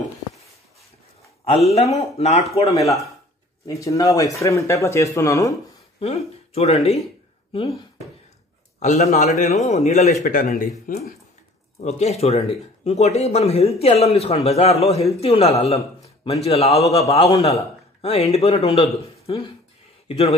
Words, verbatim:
అల్లము నాటుకోవడం ఎలా నేను చిన్నగా ఒక ఎక్స్పెరిమెంట్ టైప్లో చేస్తున్నాను. చూడండి, అల్లం ఆల్రెడీ నేను నీళ్ళలో వేసి పెట్టానండి. ఓకే, చూడండి. ఇంకోటి, మనం హెల్తీ అల్లం తీసుకోండి. బజార్లో హెల్తీ ఉండాలి అల్లం, మంచిగా లావుగా బాగుండాలి, ఎండిపోయినట్టు ఉండొద్దు. ఇది చూడండి.